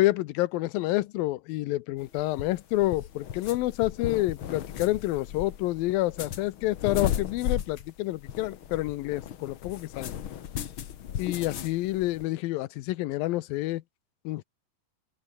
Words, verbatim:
voy a platicar con ese maestro y le preguntaba, maestro, ¿por qué no nos hace platicar entre nosotros? Diga, o sea, ¿sabes qué? Esta hora va a ser libre, platiquen de lo que quieran, pero en inglés, por lo poco que saben. Y así le, le dije yo, así se genera, no sé,